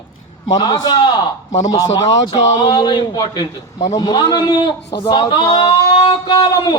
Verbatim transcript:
మనము మనము సదాకాలము మనము సదాకాలము